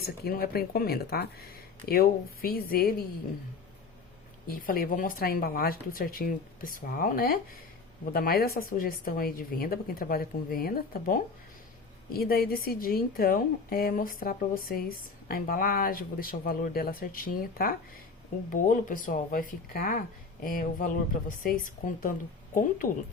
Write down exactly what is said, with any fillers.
Isso aqui não é pra encomenda, tá? Eu fiz ele e falei, vou mostrar a embalagem, tudo certinho pro pessoal, né? Vou dar mais essa sugestão aí de venda, pra quem trabalha com venda, tá bom? E daí decidi, então, é, mostrar pra vocês a embalagem, vou deixar o valor dela certinho, tá? O bolo, pessoal, vai ficar é, o valor pra vocês contando com tudo.